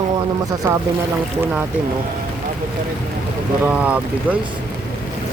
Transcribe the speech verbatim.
Kung ano masasabi na lang po natin, no? Grabe guys.